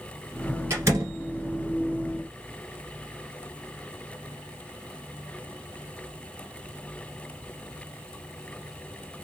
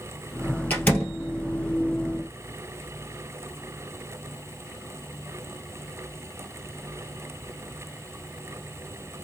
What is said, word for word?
(no speech)